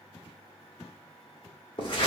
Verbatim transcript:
(no speech)